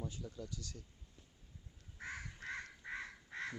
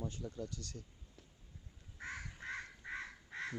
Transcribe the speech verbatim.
माशाल्लाह कराची से।